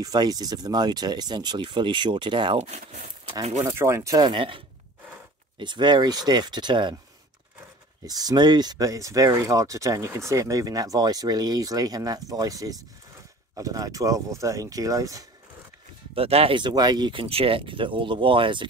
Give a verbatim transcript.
phases of the motor essentially fully shorted out, and when I try and turn it, it's very stiff to turn. It's smooth, but it's very hard to turn. You can see it moving that vice really easily, and that vice is, I don't know, twelve or thirteen kilos. But that is a way you can check that all the wires are